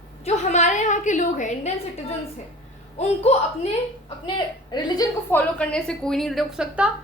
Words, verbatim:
जो हमारे यहाँ के लोग हैं, इंडियन सिटीजन्स हैं, उनको अपने अपने रिलीजन को फॉलो करने से कोई नहीं रोक सकता।